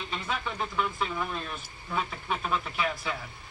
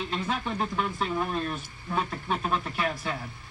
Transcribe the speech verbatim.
exactly a bit the same Warriors with the, with the, what the Cavs had.